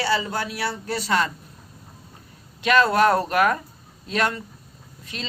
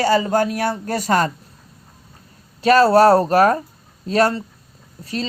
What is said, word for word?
Albania के साथ क्या हुआ होगा ये हम फील